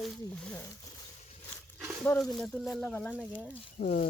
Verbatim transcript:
বড় কিনা তুলে ভালো লাগে।